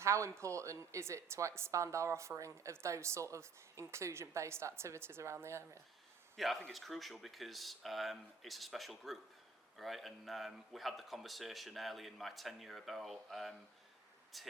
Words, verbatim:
How important is it to expand our offering of those sort of inclusion-based activities around the area? Yeah, I think it's crucial because um, it's a special group, right? And um, we had the conversation early in my tenure about um,